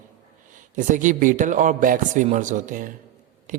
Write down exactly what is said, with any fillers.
जैसे कि बीटल और बैक स्विमर्स होते हैं।